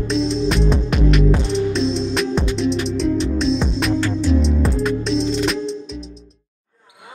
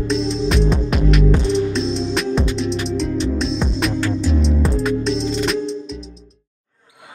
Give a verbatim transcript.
(no speech)